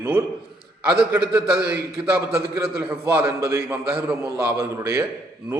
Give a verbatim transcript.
நூல். அதற்கடுத்து கிதாபு தத்கிரத்துல் ஹுஃபால் என்பது இமாம் தஹபி ரஹ்மத்துல்லாஹி அவர்களுடைய நூல்.